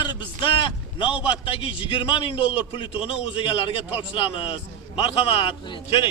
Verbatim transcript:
Bizda navbatdagi yigirma ming dollar pul yutug'ini o'z egalariga topshiramiz. Marhamat, keling.